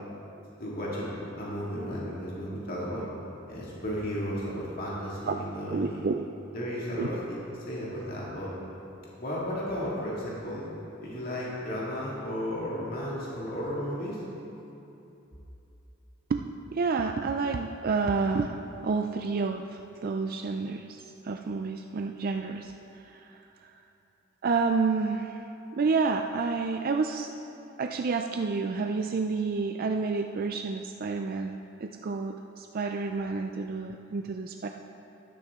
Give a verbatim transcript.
to watch a, a movie like as when we talk about uh, superheroes, about fantasy, mythology. There is a lot of things to say about that. But what what about, for example, do you like drama or romance or horror movies? Yeah, I like uh, all three of those genders of movies, when genres. Um, but yeah, I I was actually asking you, have you seen the animated version of Spider-Man? It's called Spider-Man into the into the Spider.